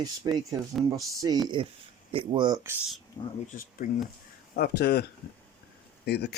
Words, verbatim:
speakers, and we'll see if it works. Let me just bring the, I have to either